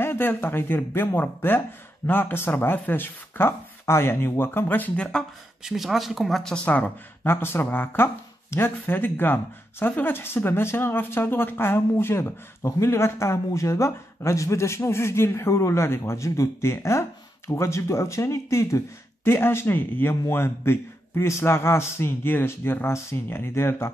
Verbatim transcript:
هذا يلتقي يدير بي مربع ناقص ربعة فاش في ك في ا يعني هو ك مبغيتش ندير ا باش ميتغادرش لكم مع التسارع ناقص ربعة ك ياك في هذيك كاما صافي غتحسبها مثلا غنفترضوا غتلقاها موجبه دونك ملي غتلقاها موجبه غتجبد شنو جوج ديال الحلول هذيك غتجبدوا تي واحد وغتجبدوا عاوتاني تي اثنين تي واحد شنو هي هي موان بي بليس لا راسين ديال اش ديال راسين يعني دلتا